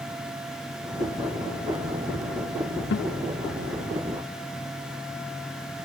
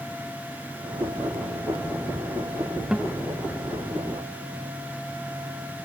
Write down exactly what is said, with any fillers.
(no speech)